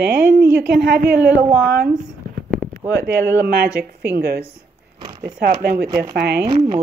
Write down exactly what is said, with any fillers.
Then you can have your little ones work their little magic fingers. Let's help them with their fine motor